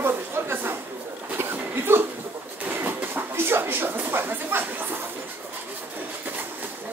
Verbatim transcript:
Работаешь, только сам. И тут. Еще, еще, насыпай, насыпай.